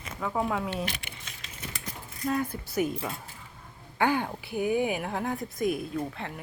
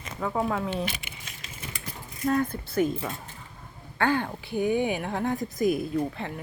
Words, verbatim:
แล้วก็มามีหน้าสิบสี่ป่ะอ่าโอเคนะคะหน้าสิบสี่อยู่แผ่น